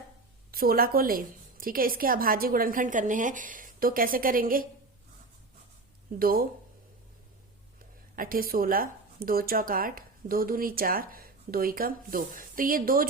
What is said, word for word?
सोलह को लें, ठीक है। इसके अभाज्य गुणनखंड करने हैं तो कैसे करेंगे, दो अठे सोलह, दो चौक आठ, दो दूनी चार, दो एकम दो। तो ये दो